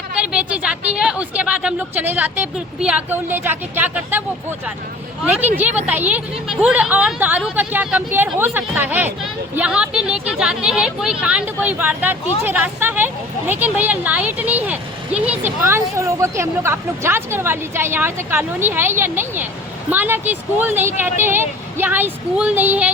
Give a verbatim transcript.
अगर बेची जाती है उसके बाद हम लोग चले जाते हैं, भी आके ले जाके क्या करता है वो खो जाते हैं। लेकिन ये बताइए गुड़ और दारू का क्या कंपेयर हो सकता है? यहाँ पे लेके जाते हैं, कोई कांड कोई वारदात, पीछे रास्ता है लेकिन भैया लाइट नहीं है। यहीं से पाँच सौ लोगों के हम लोग आप लोग जांच करवा ली जाए यहाँ से कॉलोनी है या नहीं है। माना कि स्कूल नहीं कहते हैं, यहाँ स्कूल नहीं है।